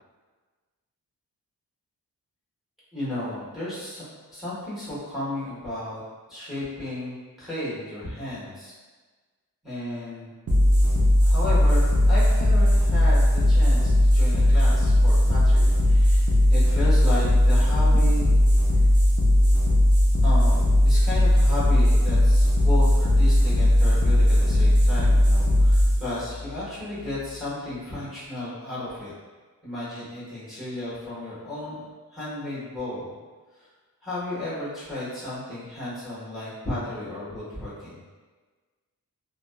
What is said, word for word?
You know, there's something so calming about shaping clay with your hands. And however, I've never had the chance to join a class for pottery. It feels like the hobby, um, this kind of hobby that's both artistic and therapeutic at the same time, you know. Plus, you actually get something functional out of it. Imagine eating cereal from your own handmade bowl. Have you ever tried something hands on like pottery or woodworking?